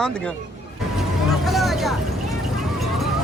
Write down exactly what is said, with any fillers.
ਆਂਦੀਆਂ